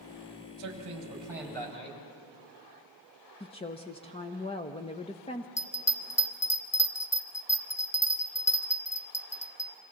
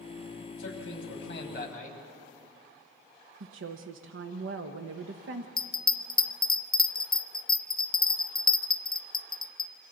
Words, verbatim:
Certain things were planned that night. He chose his time well when they were defensive.